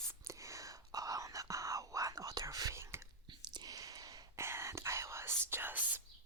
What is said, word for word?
on uh, one other thing, and I was just